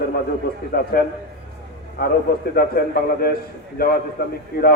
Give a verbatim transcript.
মাঝে উপস্থিত আছেন, আরো উপস্থিত আছেন বাংলাদেশ জামাত ইসলামী ক্রীড়া